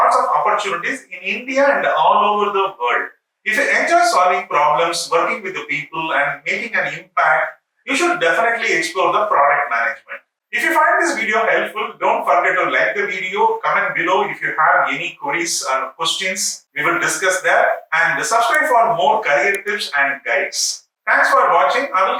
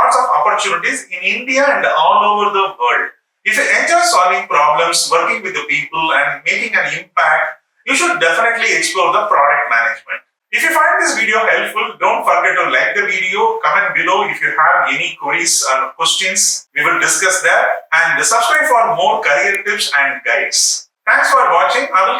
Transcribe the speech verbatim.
lots of opportunities in India and all over the world. If you enjoy solving problems, working with the people and making an impact, you should definitely explore the product management. If you find this video helpful, don't forget to like the video, comment below if you have any queries or questions. We will discuss that, and subscribe for more career tips and guides. Thanks for watching. I will